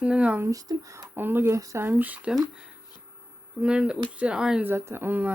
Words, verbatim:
üstünden almıştım. Onu da göstermiştim. Bunların da uçları aynı zaten onlar.